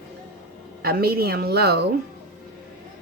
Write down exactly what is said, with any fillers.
a medium low,